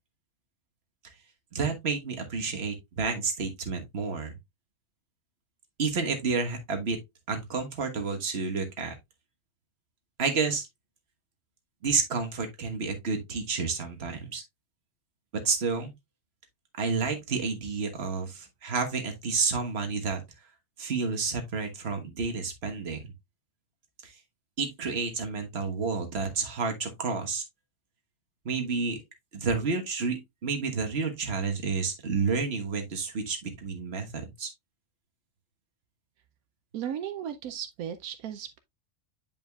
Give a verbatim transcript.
That made me appreciate bank statement more, even if they're a bit uncomfortable to look at. I guess discomfort can be a good teacher sometimes. But still, I like the idea of having at least some money that feels separate from daily spending. It creates a mental wall that's hard to cross. Maybe the real tre- maybe the real challenge is learning when to switch between methods. Learning when to switch is